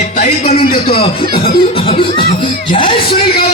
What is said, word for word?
ताईत बनवून देतो. जय सुनील.